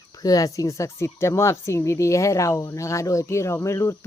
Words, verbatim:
เพื่อสิ่งศักดิ์สิทธิ์จะมอบสิ่งดีๆให้เรานะคะโดยที่เราไม่รู้